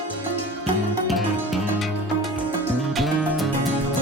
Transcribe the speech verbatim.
(no speech)